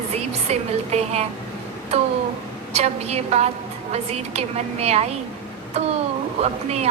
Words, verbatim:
तहज़ीब से मिलते हैं। तो जब ये बात वज़ीर के मन में आई तो अपने